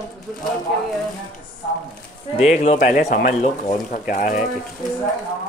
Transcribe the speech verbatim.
देख लो पहले, समझ लो कौन सा क्या है।